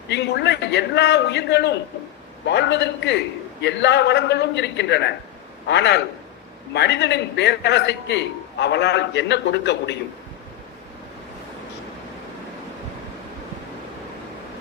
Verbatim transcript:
இங்குள்ள எல்லா உயிர்களும் வாழ்வதற்கு எல்லா வளங்களும் இருக்கின்றன. ஆனால் மனிதனின் பேராசைக்கு அவளால் என்ன கொடுக்க முடியும்?